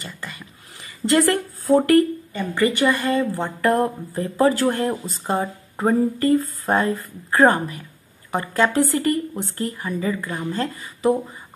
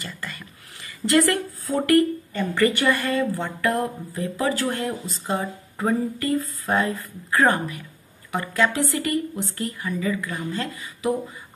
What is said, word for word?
जाता है। जैसे चालीस टेम्परेचर है, वाटर वेपर जो है उसका पच्चीस ग्राम है और कैपेसिटी उसकी सौ ग्राम है। तो